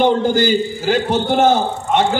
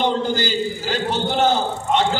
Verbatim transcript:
ఉంటుంది. రేపు పొద్దున